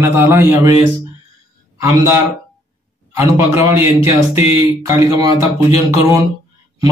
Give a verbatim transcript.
आला। यावेळेस आमदार अनुप अग्रवाल यांच्या हस्ते कालिका माता पूजन करून